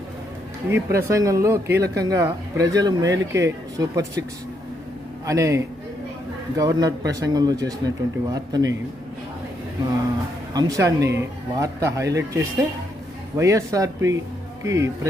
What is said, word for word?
ఈ ప్రసంగంలో కీలకంగా ప్రజలు మేలుకే సూపర్ సిక్స్ అనే గవర్నర్ ప్రసంగంలో చేసినటువంటి వార్తని అంశాన్ని వార్త హైలైట్ చేస్తే వైఎస్ఆర్పీకి